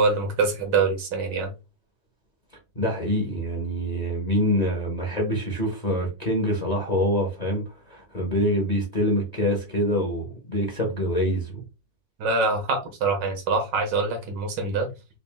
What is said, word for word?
هو اللي مكتسح الدوري السنة دي يعني. ده حقيقي، يعني مين ما يحبش يشوف كينج صلاح وهو فاهم بي- بيستلم الكاس كده وبيكسب جوائز و... لا لا، هو حقه بصراحة يعني. صلاح عايز أقول لك الموسم ده